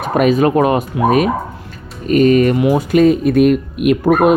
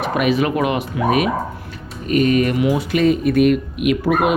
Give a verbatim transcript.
ప్రైస్లో కూడా వస్తుంది. ఈ మోస్ట్లీ ఇది ఎప్పుడు